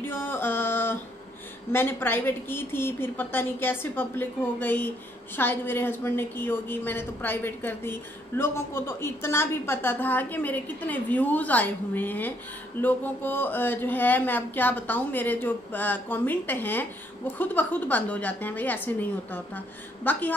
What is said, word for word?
Video आ, मैंने private की थी, फिर पता नहीं कैसे पब्लिक हो गई, शायद मेरे हस्बैंड ने की होगी, मैंने तो प्राइवेट कर दी। लोगों को तो इतना भी पता था कि मेरे कितने व्यूज़ आए हुए हैं। लोगों को जो है मैं अब क्या बताऊं, मेरे जो कमेंट हैं वो खुद ब खुद बंद हो जाते हैं। भाई ऐसे नहीं होता होता। बाकी